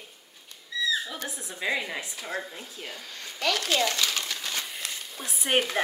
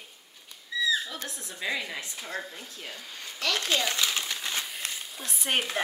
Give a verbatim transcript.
Oh, this is a very nice card. Thank you. Thank you. We'll save that.